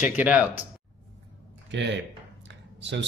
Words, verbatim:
Check it out. Okay, so